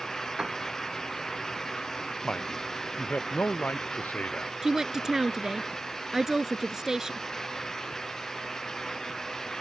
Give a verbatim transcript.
Heidi, you have no right to say that. She went to town today. I drove her to the station.